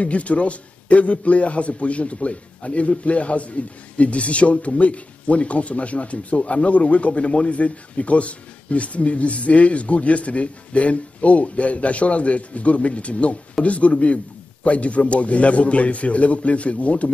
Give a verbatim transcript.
give to us, every player has a position to play, and every player has a, a decision to make when it comes to national team. So I'm not going to wake up in the morning and say, because Missus A is good yesterday, then, oh, the, the assurance that it's going to make the team. No. This is going to be a quite different ball game. Level playing field. A level playing field. We want to make